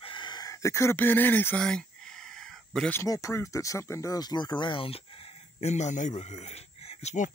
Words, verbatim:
It could have been anything, but it's more proof that something does lurk around in my neighborhood. It's more